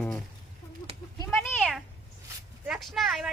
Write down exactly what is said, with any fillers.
Himani Lakshana